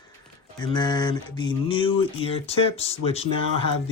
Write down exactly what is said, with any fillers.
And then the new ear tips, which now have the